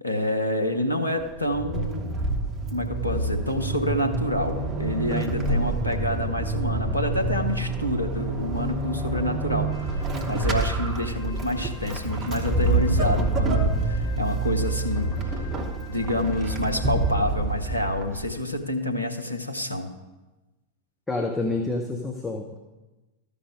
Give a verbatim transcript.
é, ele não é tão, como é que eu posso dizer, tão sobrenatural. Ele ainda tem uma pegada mais humana. Pode até ter a mistura do humano com o sobrenatural, mas eu acho que me deixa muito mais tenso, muito mais aterrorizado. É uma coisa assim, digamos, mais palpável, mais real. Não sei se você tem também essa sensação. Cara, também tenho essa sensação.